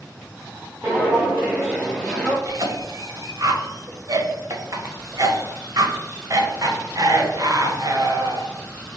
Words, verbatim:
(no speech)